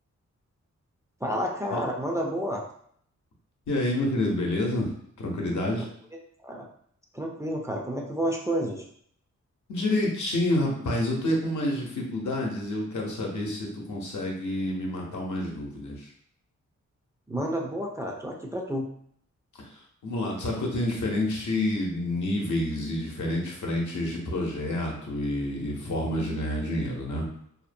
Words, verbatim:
Fala, cara, manda boa. E aí, meu querido, beleza? Tranquilidade? Cara, tranquilo, cara. Como é que vão as coisas? Direitinho, rapaz. Eu tô aí com umas dificuldades e eu quero saber se tu consegue me matar umas dúvidas. Manda boa, cara. Tô aqui pra tu. Vamos lá, tu sabe que eu tenho diferentes níveis e diferentes frentes de projeto e, e formas de ganhar dinheiro, né?